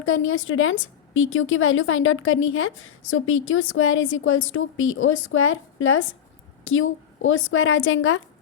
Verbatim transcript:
करनी है students, P Q की वैल्यू फाइंड आउट करनी है। सो P Q square is equals to P O square plus Q O square आ जाएगा।